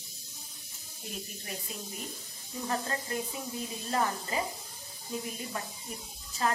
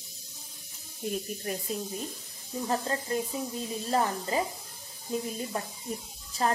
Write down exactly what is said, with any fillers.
ಈ ರೀತಿ tracing wheel. ನಿಮ್ಮ ಹತ್ರ ಟ್ರೇಸಿಂಗ್ ವೀಲ್ ಇಲ್ಲ ಅಂದರೆ ನೀವು ಇಲ್ಲಿ ಬಟ್ ಚಾರ್ಟ್